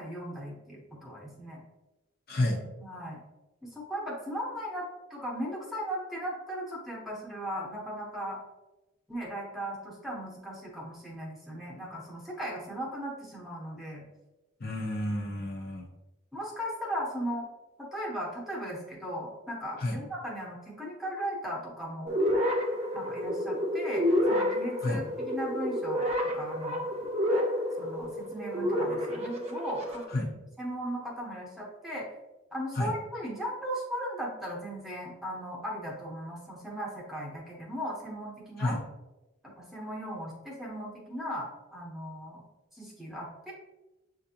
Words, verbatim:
読んだりっていうことはですね。はい。はい。でそこはやっぱつまんないなとかめんどくさいなってなったらちょっとやっぱりそれはなかなかね、ライターとしては難しいかもしれないですよね。なんかその世界が狭くなってしまうので。うーん。もしかしたらその例えば例えばですけど、なんか世の中にあのテクニカルライターとかもなんかいらっしゃって、その技術的な文章とかあのその説明文とかですよねを専門の方もいらっしゃって、あのそういうふうにジャンルを絞るんだったら全然あのありだと思います。その狭い世界だけでも専門的な、はい、やっぱ専門用語を知って専門的なあの知識があって